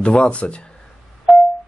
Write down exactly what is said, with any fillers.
двадцать